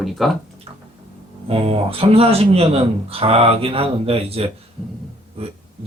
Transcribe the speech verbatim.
보니까 어 삼사십 년은 가긴 하는데 이제 음.